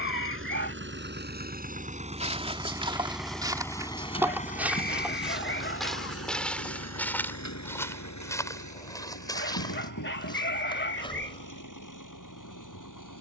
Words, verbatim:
(no speech)